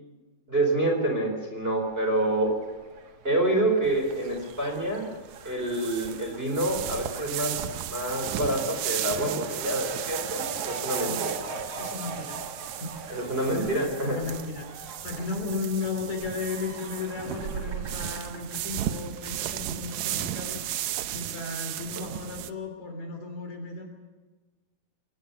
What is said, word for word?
Desmiénteme si no, pero he oído que en España el, el vino a veces es más, más barato que el agua embotellada. ¿Es cierto? Es una mentira. Es una mentira. Aquí no, una botella de litro de agua te puede costar veinticinco o treinta céntimos, mientras el vino más barato por menos de un euro y medio.